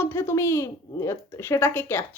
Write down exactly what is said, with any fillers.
মধ্যে তুমি সেটাকে ক্যাপচার